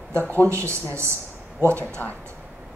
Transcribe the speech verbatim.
the consciousness watertight.